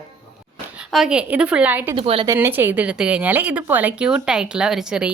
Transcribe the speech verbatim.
okay, ഇത് ഫുള്ളായിട്ട് ഇതുപോലെ തന്നെ ചെയ്തെടുത്തു കഴിഞ്ഞാൽ ഇതുപോലെ ക്യൂട്ടായിട്ടുള്ള ഒരു ചെറിയ